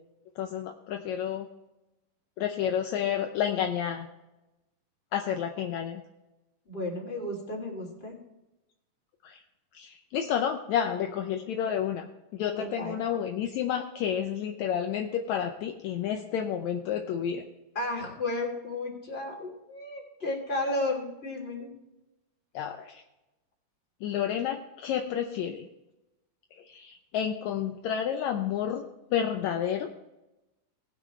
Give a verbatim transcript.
Entonces no, prefiero, prefiero ser la engañada a ser la que engaña. Bueno, me gusta, me gusta. Listo, ¿no? Ya, le cogí el tiro de una. Yo te tengo Total. una buenísima que es literalmente para ti en este momento de tu vida. Ah, juepucha. Uy, qué calor, dime. A ver, Lorena, ¿qué prefiere? ¿Encontrar el amor verdadero